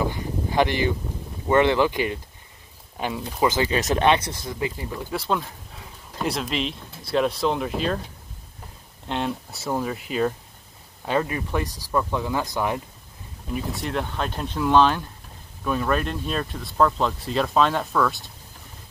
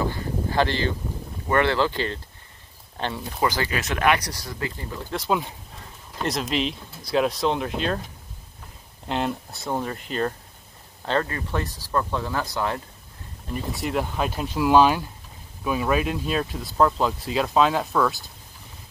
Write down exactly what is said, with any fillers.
how do you, where are they located? And of course, like I said, axis is a big thing, but like this one is a V. It's got a cylinder here and a cylinder here. I already replaced the spark plug on that side, and you can see the high tension line going right in here to the spark plug. So you got to find that first.